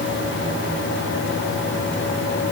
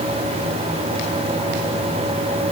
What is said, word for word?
(no speech)